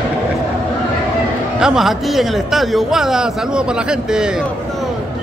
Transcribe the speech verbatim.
Estamos aquí en el estadio Guada. Saludos para la gente.